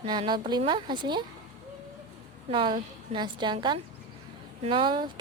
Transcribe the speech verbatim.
Nah, nol per lima hasilnya nol. Nah, sedangkan nol